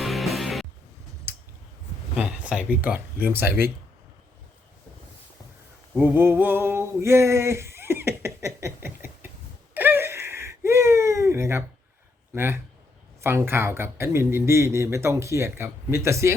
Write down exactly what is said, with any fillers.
ใส่วิกก่อนลืมใส่วิกวูวูวูเย้นะครับนะฟังข่าวกับแอดมินอินดี้นี่ไม่ต้องเครียดครับมีแต่เสียง